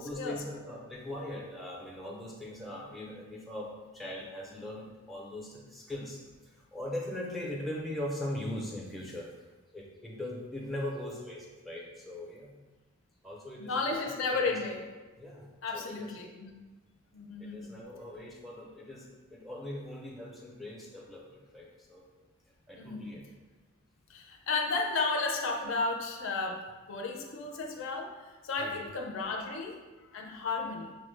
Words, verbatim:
All those things skills. are uh, required. Uh, I mean, all those things are, if, if a child has learned all those skills, or definitely it will be of some use in future. It, it does, it never goes waste, right? So yeah. Also, it is Knowledge is never in vain. yeah. So Absolutely. it is never a waste for the. It is. It only only helps in brain's development, right? So I totally agree. And then now let's talk about uh, boarding schools as well. So I think camaraderie and harmony